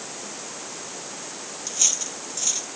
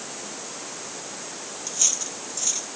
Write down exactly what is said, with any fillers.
(no speech)